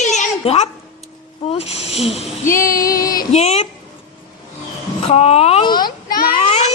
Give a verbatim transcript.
เรียนครับปุ๊บยิบยิบของไหน